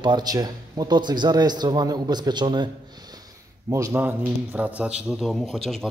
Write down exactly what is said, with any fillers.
Parcie. Motocykl zarejestrowany, ubezpieczony. Można nim wracać do domu, chociaż